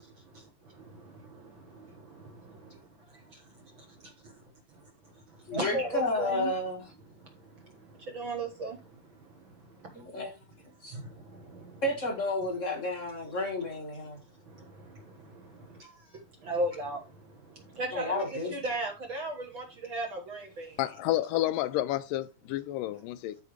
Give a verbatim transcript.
Erica. What you doing, Lisa? Yeah. Petro doing was got down green bean now. No, y'all. Petro, let me get you down, because they don't really want you to have no green beans. Hello, hello, I'm about to drop myself. Drink, hold on, one second.